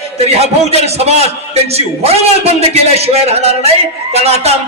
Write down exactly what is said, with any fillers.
तरी हा बहुजन समाज त्यांची वळवळ बंद केल्याशिवाय राहणार नाही. कारण आता